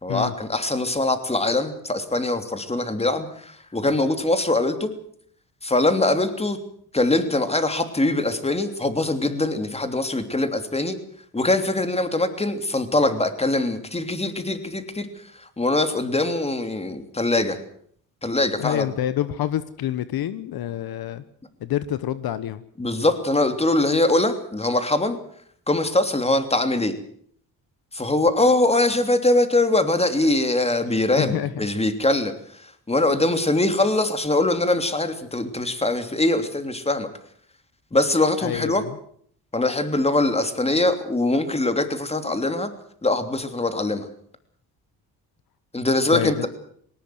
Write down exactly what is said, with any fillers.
هو إمم. كان أحسن نُص ملعب في العالم في أسبانيا وفي برشلونة كان بيلعب، وكان موجود في مصر وقابلته، فلمّا قابلته اتكلمت معاه رحّبت بيه بالأسباني، فهو اتبسط جدًا إن في حد مصري بيتكلم أسباني، وكان فاكر إن أنا متمكن، فانطلق بقى اتكلم كتير، كتير، كتير، كتير، كتير، وأنا واقف قدامه تلاجة، تلاجة أيوه، أنت فعلًا. يا دوب حافظ كلمتين آآ قدرت ترد عليهم. بالضبط، أنا قُلت له اللي هي hola اللي هو مرحبًا، ¿cómo estás اللي هو أنت عامل إيه؟ فهو أوه أنا شفت بدأ ي بيراب مش بيتكلم، وأنا قدامه مستنيه يخلّص عشان أقول له إن أنا مش عارف أنت أنت مش فا مش إيه يا أستاذ مش فاهمك، بس لغتهم أيوه، أيوه. حلوة، وأنا باحب اللغة الأسبانية، وممكن لو جات لي فرصة إن أنا أتعلمها، لأ هاتبسط وأنا باتعلمها. أنت بالنسبة لك طيب أنت